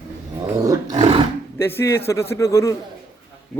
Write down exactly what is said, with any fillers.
দেশি ছোট ছোট গরুর